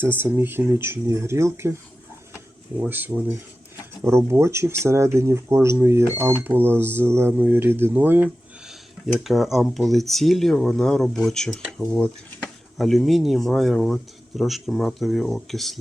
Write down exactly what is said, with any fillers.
Це самі хімічні грілки. Ось вони робочі. Всередині в кожної ампула з зеленою рідиною. Яка ампули цілі, вона робоча. От. Алюміній має от трошки матові окисли.